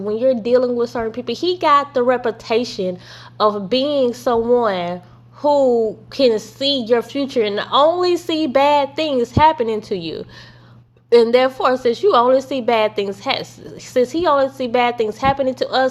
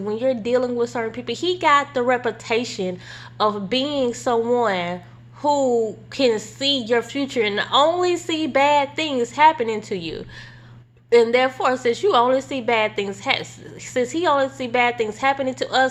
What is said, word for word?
When you're dealing with certain people, he got the reputation of being someone who can see your future and only see bad things happening to you. And therefore, since you only see bad things, ha- since he only see bad things happening to us,